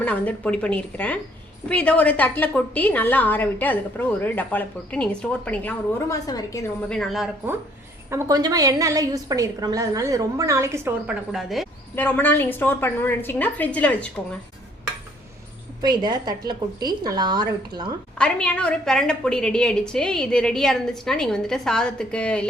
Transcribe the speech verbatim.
நான் வந்து பொடி பண்ணியிருக்கிறேன். இப்போ இதை ஒரு தட்டில் கொட்டி நல்லா ஆற விட்டு அதுக்கப்புறம் ஒரு டப்பாவில் போட்டு நீங்கள் ஸ்டோர் பண்ணிக்கலாம். ஒரு ஒரு மாதம் வரைக்கும் இது ரொம்பவே நல்லாயிருக்கும். நம்ம கொஞ்சமாக எண்ணெயெல்லாம் யூஸ் பண்ணியிருக்கிறோம்ல, அதனால இது ரொம்ப நாளைக்கு ஸ்டோர் பண்ணக்கூடாது. இதை ரொம்ப நாள் நீங்கள் ஸ்டோர் பண்ணணும்னு நினச்சிங்கன்னா ஃப்ரிட்ஜில் வச்சுக்கோங்க. இப்போ இதை தட்டில் கொட்டி நல்லா ஆற விட்டுடலாம். அருமையான ஒரு பிரண்டை பொடி ரெடி ஆகிடுச்சு. இது ரெடியாக இருந்துச்சுன்னா நீங்கள் வந்துட்டு சாதத்துக்கு இல்லை